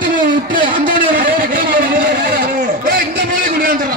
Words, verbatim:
இந்த மூலை கொண்டு